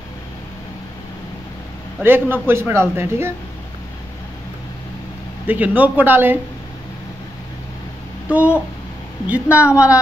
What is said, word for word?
और एक नोब को इसमें डालते हैं। ठीक है, देखिए नोब को डालें तो जितना हमारा